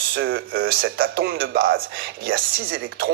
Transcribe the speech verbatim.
ce, euh, cet atome de base, il y a six électrons